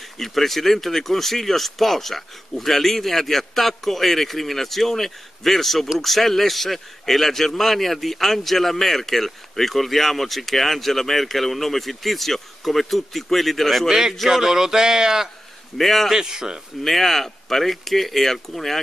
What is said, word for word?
Il Presidente del Consiglio sposa una linea di attacco e recriminazione verso Bruxelles e la Germania di Angela Merkel. Ricordiamoci che Angela Merkel è un nome fittizio come tutti quelli della Rebecca, sua religione. Dorotea, ne ha, ne ha parecchie e alcune anche